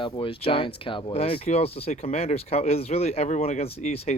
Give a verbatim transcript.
Cowboys, Giants, Cowboys. I think you also say Commanders. Cow- it's really everyone against the East hates